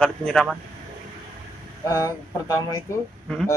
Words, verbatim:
kali penyiraman? Uh, pertama itu hmm? uh,